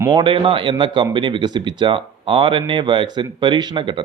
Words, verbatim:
Moderna എന്ന company വികസിപ്പിച്ച R N A vaccine പരീക്ഷണഘട്ടത്തിൽ.